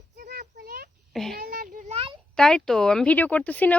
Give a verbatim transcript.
তাই তো আমি ভিডিও করতেছি না